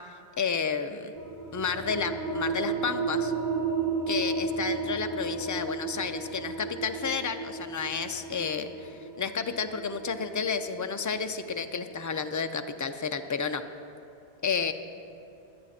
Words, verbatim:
eh, Mar de la, Mar de las Pampas, que está dentro de la provincia de Buenos Aires, que no es capital federal, o sea, no es, eh, no es capital, porque mucha gente le decís Buenos Aires y cree que le estás hablando de capital federal, pero no. Eh,